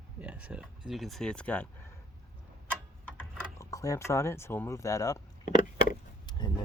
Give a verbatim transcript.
Yeah, so as you can see, it's got clamps on it, so we'll move that up.